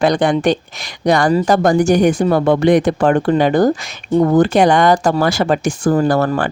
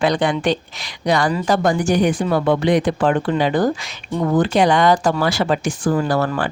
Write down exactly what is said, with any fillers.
చెప్పాలిగా అంతే. అంతా బంద్ చేసేసి మా బబ్లు అయితే పడుకున్నాడు. ఇంక ఊరికి అలా తమాషా పట్టిస్తూ ఉన్నాం అనమాట.